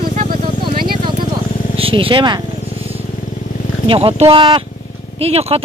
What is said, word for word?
xì xe mà nhỏ có tua tí nhỏ có